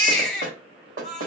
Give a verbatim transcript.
(no speech)